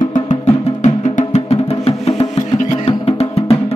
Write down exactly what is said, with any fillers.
(no speech)